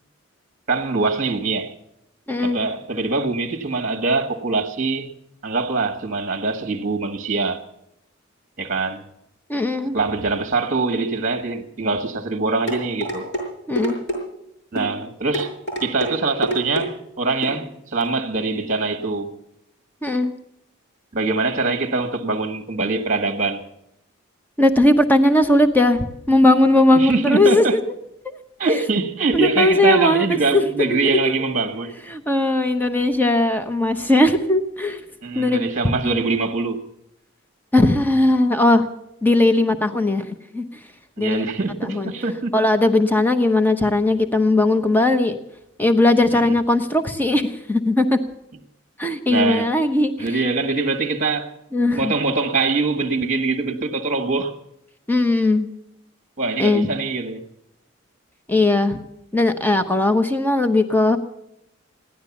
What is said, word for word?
kan luas nih bumi ya. Mm. Tiba-tiba bumi itu cuma ada populasi, anggaplah cuma ada seribu manusia, ya kan? Mm. Setelah bencana besar tuh, jadi ceritanya tinggal sisa seribu orang aja nih gitu. Mm. Nah, terus kita itu salah satunya orang yang selamat dari bencana itu. Mm. Bagaimana caranya kita untuk bangun kembali peradaban? Nah, tadi pertanyaannya sulit ya, membangun-membangun terus. Ya kan kita namanya juga negeri yang lagi membangun. Oh, Indonesia emas ya. Hmm, Indonesia emas dua ribu lima puluh. Oh, delay lima tahun ya. Delay lima tahun. Kalau ada bencana gimana caranya kita membangun kembali? Ya belajar caranya konstruksi. Ya, nah, gimana lagi? Jadi ya kan, jadi berarti kita potong-potong kayu, benting-benting gitu, bentuk atau roboh. Hmm. Wah, ini eh. bisa nih gitu. Iya. Dan eh kalau aku sih mah lebih ke